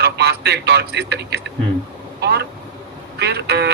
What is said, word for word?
तरफ मारते एक टॉर्च इस तरीके से। और फिर